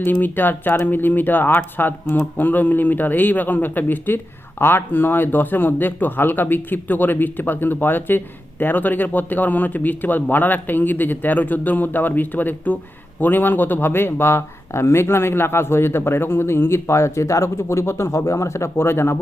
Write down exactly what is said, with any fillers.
Millimetre, চার millimetre, আট সাত মোট পনেরো মিলিমিটার এই রকম একটা বৃষ্টির আট নয় দশের মধ্যে একটু হালকা বিক্ষিপ্ত করে বৃষ্টিপাত কিন্তু পাওয়া যাচ্ছে। তেরো তারিখের পর থেকে আবার মনে হচ্ছে বৃষ্টিপাত বাড়ার একটা ইঙ্গিত দিয়েছে। তেরো চোদ্দোর মধ্যে আবার বৃষ্টিপাত একটু পরিমাণগতভাবে বা মেঘলা মেঘলা আকাশ হয়ে যেতে পারে, এরকম কিন্তু ইঙ্গিত পাওয়া যাচ্ছে। এতে আরও কিছু পরিবর্তন হবে, আমরা সেটা পরে জানাবো।